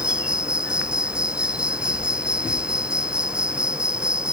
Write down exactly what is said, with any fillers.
(no speech)